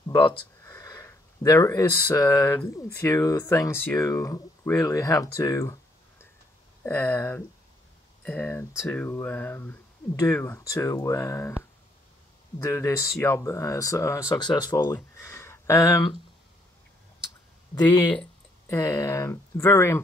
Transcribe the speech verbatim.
but there is a few things you really have to uh, uh, to um, do to uh, do this job uh, so successfully. Um, the uh, very important